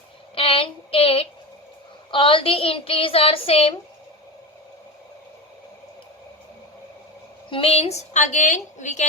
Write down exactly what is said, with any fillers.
and eight. All the entries are same. Means again we can